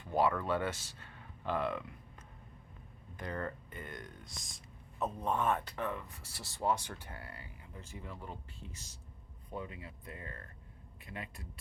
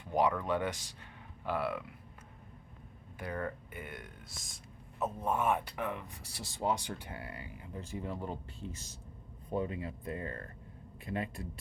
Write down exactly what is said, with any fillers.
water lettuce. Um, there is a lot of Sesquitertang. There's even a little piece floating up there connected